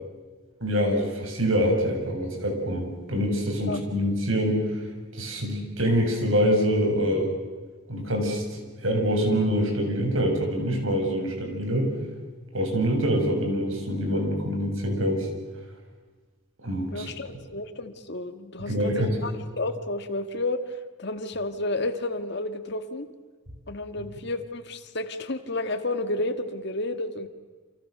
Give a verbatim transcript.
Ja, also fast jeder hat ja einfach WhatsApp und benutzt das, um zu kommunizieren. Das ist so die gängigste Weise, äh, und du kannst, ja, du brauchst nur eine stabile Internetverbindung, nicht mal so eine stabile. Du brauchst nur eine Internetverbindung, dass du mit jemandem kommunizieren kannst. Ja, Und stimmt, ja, stimmt. So, du hast gar keinen gewaltig. organischen Austausch mehr. Früher, da haben sich ja unsere Eltern dann alle getroffen und haben dann vier, fünf, sechs Stunden lang einfach nur geredet und geredet und